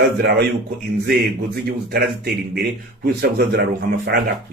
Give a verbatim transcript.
ziraba yuko inzego z'igihugu zitarazitera imbere kuko ziraronka amafaranga